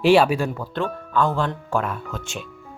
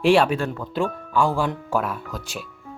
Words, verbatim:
এই আবেদনপত্র আহ্বান করা হচ্ছে।